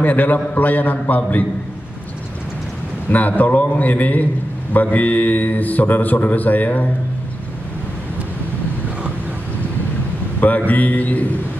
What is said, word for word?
Ini adalah pelayanan publik. Nah, tolong ini bagi saudara-saudara saya, bagi